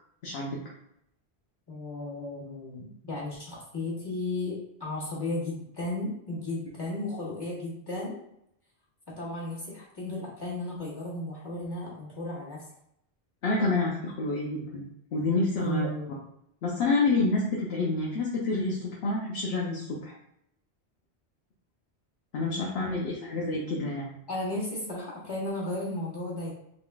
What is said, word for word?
مش عاجبك؟ آم، يعني شخصيتي عصبية جدا جدا وخلقية جدا. فطبعا نفسي الحاجتين دول ابلاي ان انا اغيرهم واحاول ان انا اكنترول على نفسي. انا كمان على فكره خلقيه جدا، ودي نفسي اغيرها. مم. بس انا اعمل ايه؟ الناس بتتعبني، يعني في ناس بترغي الصبح وانا ما بحبش الرغي الصبح. انا مش عارفه اعمل ايه في حاجه زي كده يعني. انا نفسي الصراحة ابلاي ان انا اغير الموضوع ده.